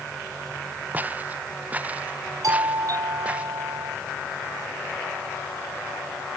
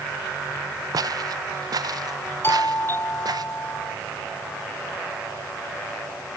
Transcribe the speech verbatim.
(no speech)